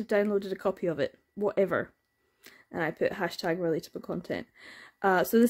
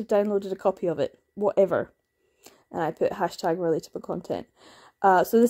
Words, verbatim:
downloaded a copy of it, whatever. And I put hashtag relatable content. Uh, so this